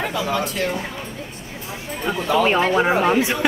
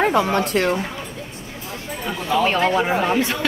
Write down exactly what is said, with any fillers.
I want one too. And we all want our moms.